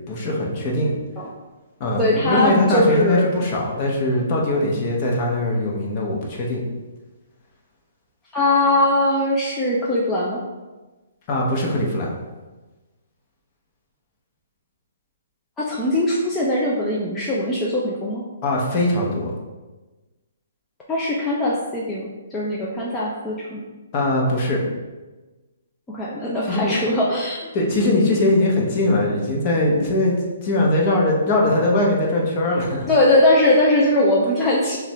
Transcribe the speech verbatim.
不是很确定。呃，对他认为他大学应该是不少，但是到底有哪些在他那儿有名的，我不确定。他是克利夫兰吗？啊，不是克利夫兰。他曾经出现在任何的影视文学作品中吗？啊，非常多。他是 Kansas City 吗？就是那个堪萨斯城。啊，不是。OK，那那排除了。对，其实你之前已经很近了，已经在你现在基本上在绕着绕着它的外面在转圈儿了。对对，但是但是就是我不太清